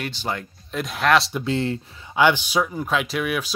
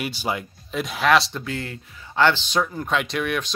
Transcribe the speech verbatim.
Like, it has to be, I have certain criteria,